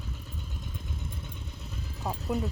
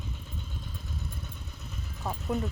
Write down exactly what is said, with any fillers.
ขอบคุณทุก